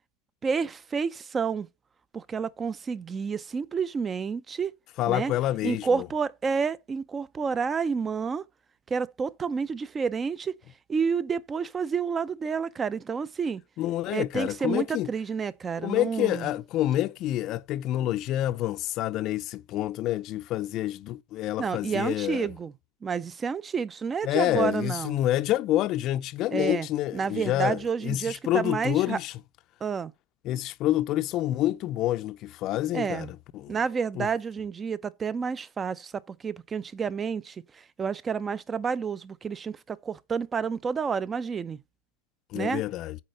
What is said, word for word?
perfeição, porque ela conseguia simplesmente, Falar com né, ela mesmo. incorpor é, incorporar a irmã, que era totalmente diferente, e o- depois fazer o lado dela, cara. Então, assim, Não é, é, tem que cara? ser Como é muita que, atriz, né, cara? como é que, Não. a, como é que a tecnologia é avançada nesse ponto, né? De fazer as, du- ela Não, e é fazer. antigo, mas isso é antigo, isso não é de É, agora, isso não. não é de agora, é de É, antigamente, né? na Já verdade, hoje em dia esses acho que tá mais. ra- produtores, Ah, esses produtores são muito bons no que fazem, é, cara. Pô, na pô, verdade, hoje em dia tá até mais fácil, sabe por quê? Porque antigamente eu acho que era mais trabalhoso, porque eles tinham que ficar cortando e parando toda hora, imagine, é né? verdade.